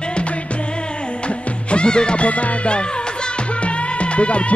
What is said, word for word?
Let's big up Amanda. Big up